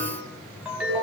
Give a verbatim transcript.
(no speech)